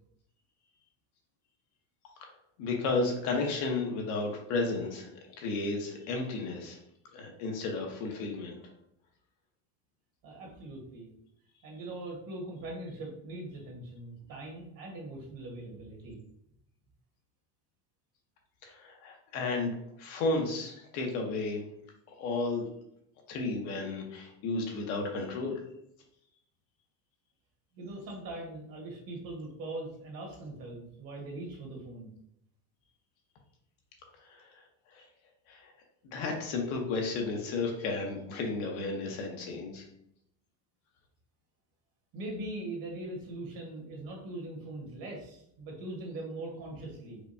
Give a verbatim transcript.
Because connection without presence creates emptiness uh, instead of fulfillment. Uh, absolutely. And you know, true companionship needs attention, time, and emotional availability. And phones take away all three when used without control. You know, sometimes I wish people would pause and ask themselves why they reach for the phone. That simple question itself can bring awareness and change. Maybe the real solution is not using phones less, but using them more consciously.